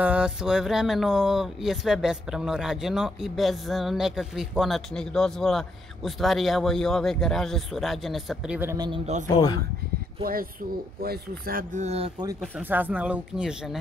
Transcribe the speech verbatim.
Svojevremeno je sve bespravno rađeno i bez nekakvih konačnih dozvola. U stvari, evo i ove garaže su rađene sa privremenim dozvolama koje su, koje su sad, koliko sam saznala, uknjižene.